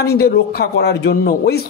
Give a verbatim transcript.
প্রাণীদের রক্ষা করার জন্য ওই